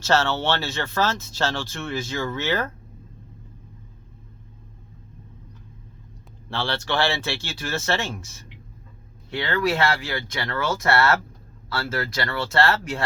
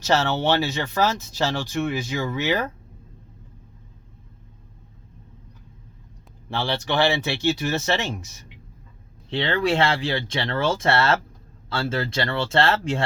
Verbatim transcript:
Channel one is your front. Channel two is your rear. Now let's go ahead and take you to the settings. Here we have your General tab. Under General tab, you have